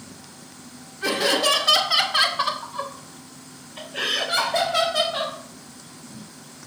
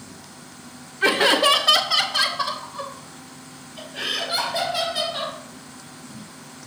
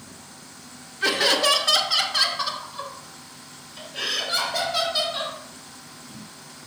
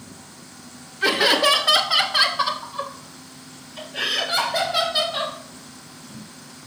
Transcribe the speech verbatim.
(no speech)